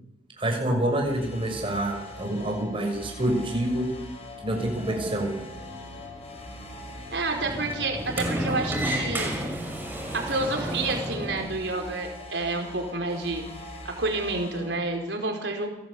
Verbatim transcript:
Acho que uma boa maneira de começar algo, algo mais esportivo, que não tem competição. É, até porque, até porque eu acho que a filosofia, assim, né, do yoga é um pouco mais de acolhimento, né? Eles não vão ficar